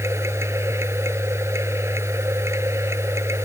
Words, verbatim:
(no speech)